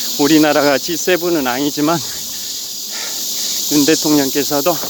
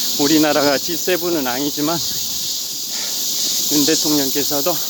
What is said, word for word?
우리나라가 지 세븐은 아니지만 윤 대통령께서도